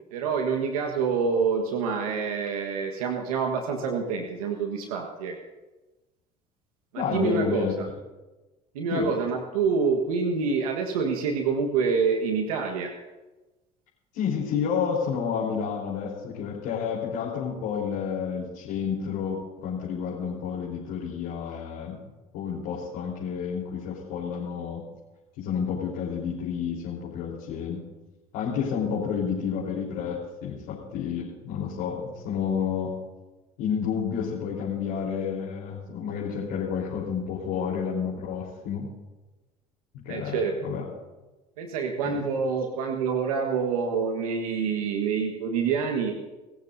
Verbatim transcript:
Però in ogni caso, insomma, è... siamo, siamo abbastanza contenti, siamo soddisfatti. Eh. Ma no, dimmi una cosa, dimmi una cosa, ma tu quindi adesso risiedi comunque in Italia? Sì, sì, sì, io sono a Milano adesso, anche perché più che altro un po' il, il centro, quanto riguarda un po' l'editoria, è un po' il posto anche in cui si affollano, ci sono un po' più case editrici, un po' più al centro. Anche se è un po' proibitiva per i prezzi, infatti non lo so, sono in dubbio se puoi cambiare, magari cercare qualcosa un po' fuori l'anno prossimo. Perché, eh, certo. Vabbè. Pensa che quando, quando lavoravo nei, nei quotidiani